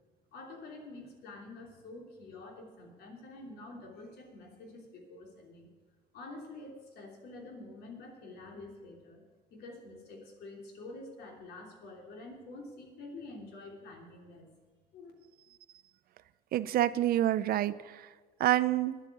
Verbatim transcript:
Autocorrect makes planning us so chaotic sometimes, and I now double check messages before sending. Honestly, it's stressful at the moment but hilarious later because mistakes create stories that last forever, and phones secretly enjoy planting us. Exactly, you are right. And